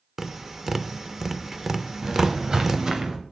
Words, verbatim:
(no speech)